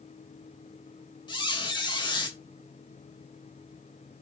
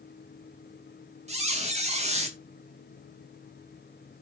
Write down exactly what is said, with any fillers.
(no speech)